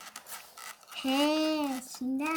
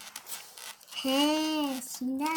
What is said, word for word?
He, şimdi